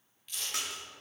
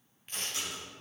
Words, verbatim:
(no speech)